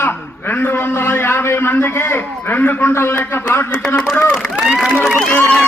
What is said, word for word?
రెండు వందల యాభై మందికి రెండు కుంటల లెక్క ప్లాట్లు ఇచ్చినప్పుడు ఈ కందుల